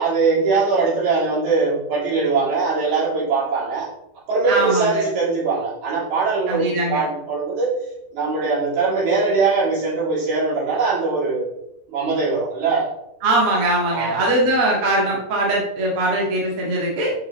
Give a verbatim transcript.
அது எங்கேயாவது ஒரு இடத்துல அத வந்து பட்டியலிடுவாங்க. அத எல்லாரும் போய் பார்ப்பாங்க. அப்புறமேல் ஆமாங்க. விசாரிச்சு தெரிஞ்சுக்குவாங்க. ஆனா பாடல் நிகழ்ச்சி அதேதாங்க. பாடும் பாடும்போது, நம்முடைய அந்த திறமை நேரடியாக அங்க சென்று போய் சேரும்ன்றனால, அந்த ஒரு மமதை வரும் இல்ல? ஆமாங்க, ஆமாங்க. ஆமா. அதுதான் காரணம். பாடல் பாடல் தேர்வு செஞ்சதுக்கு.